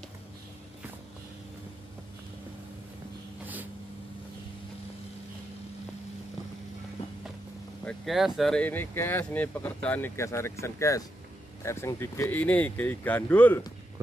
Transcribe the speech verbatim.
Guys, hari ini guys, ini pekerjaan nih guys, Erikson guys, Erikson di G I ini, G I gandul.